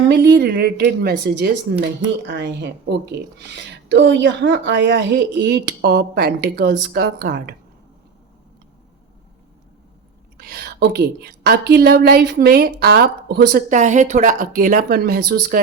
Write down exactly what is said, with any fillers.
Family related messages नहीं आए हैं। ओके, तो यहाँ आया है एट ऑफ पेंटिकल्स का कार्ड। ओके okay, आपकी लव लाइफ में आप हो सकता है थोड़ा अकेलापन महसूस कर